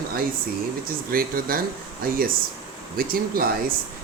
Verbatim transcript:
I C which is greater than I S, which implies